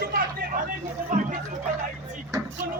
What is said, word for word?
Давайте, маленькі, давайте,